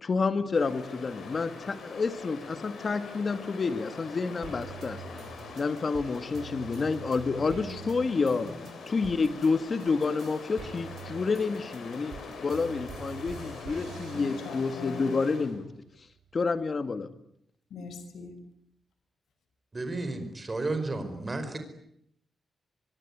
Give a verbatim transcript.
تو همون ترپ افتادنه. من ت... اسنوک اصلا تک میدم تو بری، اصلا ذهنم بسته است، نمیفهمم موشن چی میگه. نه این آلبرت آلبرت شوی یا تو یک دو سه دوگان مافیا هیچ جوره نمیشینه، یعنی بالا بری پایین هیچ جوره تو یک دو سه دوگانه نمیفته. تو رو میارم بالا. مرسی. ببین شایان جان، من خیلی